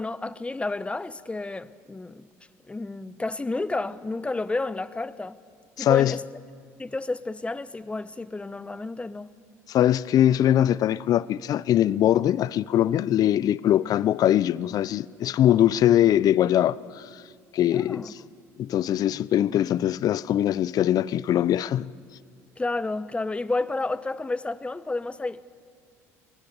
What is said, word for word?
No, aquí la verdad es que mm, mm, casi nunca, nunca lo veo en la carta. Tipo en ¿Sabes? este- sitios especiales igual sí, pero normalmente no. ¿Sabes qué suelen hacer también con la pizza? En el borde, aquí en Colombia, le, le colocan bocadillo, ¿no sabes? si- Es como un dulce de, de guayaba, que Ah, es- entonces es súper interesante esas, esas combinaciones que hacen aquí en Colombia. claro, claro. Igual para otra conversación podemos ahí